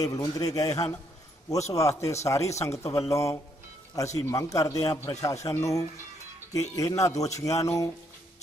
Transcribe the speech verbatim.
ਵਲੂੰਦਰੇ ਗਏ ਹਨ। ਉਸ ਵਾਸਤੇ ਸਾਰੀ ਸੰਗਤ ਵੱਲੋਂ ਅਸੀਂ ਮੰਗ ਕਰਦੇ ਹਾਂ ਪ੍ਰਸ਼ਾਸਨ ਨੂੰ ਕਿ ਇਹਨਾਂ ਦੋਸ਼ੀਆਂ ਨੂੰ